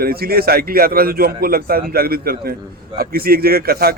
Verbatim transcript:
इसीलिए साइकिल यात्रा से जो हमको लगता है हम जागृत करते हैं। अब किसी एक जगह कथा